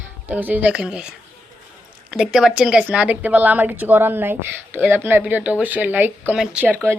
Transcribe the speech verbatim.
তো দেখেন গাইস, দেখতে পাচ্ছেন গাইস, না দেখতে পারলে আমার কিছু করার নাই। তো আপনার ভিডিওটা অবশ্যই লাইক কমেন্ট শেয়ার করে